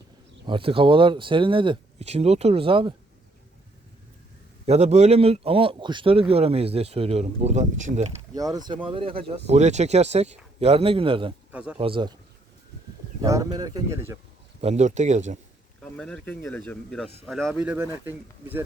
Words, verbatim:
Artık havalar serinledi. İçinde otururuz abi. Ya da böyle mi? Ama kuşları göremeyiz diye söylüyorum buradan içinde. Yarın semaveri yakacağız. Buraya çekersek. Yarın ne günlerden? Pazar. Pazar. Yarın tamam. Ben erken geleceğim. Ben dörtte geleceğim. Tamam ben erken geleceğim biraz. Ali abiyle ben erken biz erken